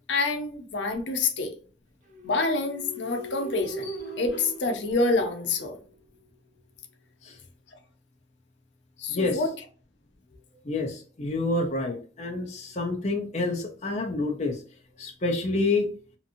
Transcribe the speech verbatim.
and want to stay. Balance, not comparison. It's the real answer. So what? Yes, yes, you are right. And something else I have noticed, especially